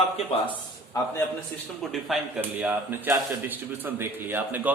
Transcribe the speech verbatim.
आपके पास आपने अपने सिस्टम को डिफाइन कर लिया, आपने चार्ज का डिस्ट्रीब्यूशन देख लिया, आपने